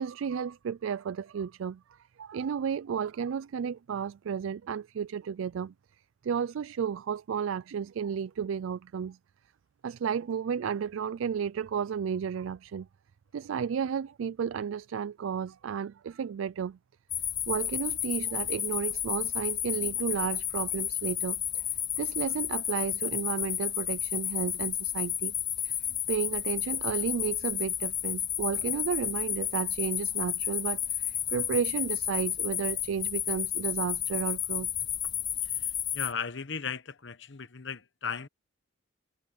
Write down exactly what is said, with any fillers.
History helps prepare for the future. In a way, volcanoes connect past, present, and future together. They also show how small actions can lead to big outcomes. A slight movement underground can later cause a major eruption. This idea helps people understand cause and effect better. Volcanoes teach that ignoring small signs can lead to large problems later. This lesson applies to environmental protection, health, and society. Paying attention early makes a big difference. Volcanoes are reminders that change is natural, but preparation decides whether change becomes disaster or growth. Yeah, I really like the connection between the time